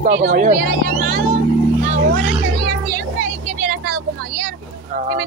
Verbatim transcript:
Si no hubiera llamado, ahora sería siempre y que hubiera estado como ayer. Ah.